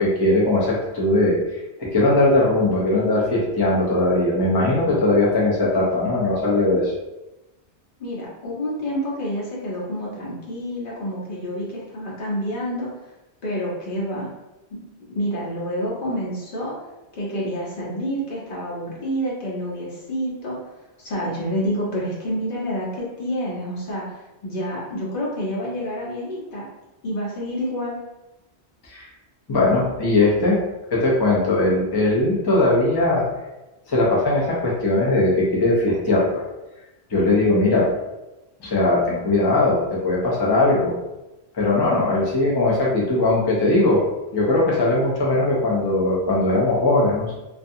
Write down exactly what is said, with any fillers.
quiere como esa actitud de, de quiero andar de rumba, quiero andar fiesteando todavía. Me imagino que todavía está en esa etapa, ¿no? No ha salido de eso. Bueno, y este, ¿qué te cuento? Él, él todavía se la pasa en esas cuestiones de que quiere fiestear, pues. Yo le digo, mira, o sea, ten cuidado, te puede pasar algo. Pero no, no, él sigue con esa actitud, aunque te digo, yo creo que sale mucho menos que cuando, cuando éramos jóvenes, no sé.